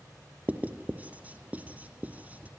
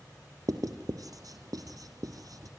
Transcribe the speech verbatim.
(no speech)